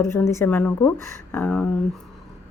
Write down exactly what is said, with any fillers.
କରୁଛନ୍ତି ସେମାନଙ୍କୁ